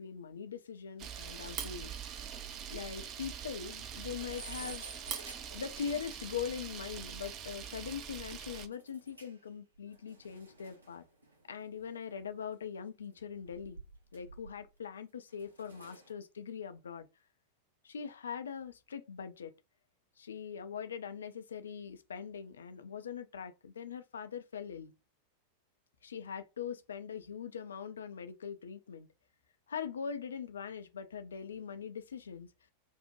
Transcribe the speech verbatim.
between money decisions and our goals. Like people, they might have the clearest goal in mind, but a sudden financial emergency can completely change their path. And even I read about a young teacher in Delhi, like who had planned to save for master's degree abroad. She had a strict budget. She avoided unnecessary spending and was on a track. Then her father fell ill. She had to spend a huge amount on medical treatment. Her goal didn't vanish, but her daily money decisions